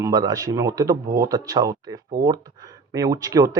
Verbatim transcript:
Number राशि में होते तो बहुत अच्छा होते। फोर्थ में उच्च के होते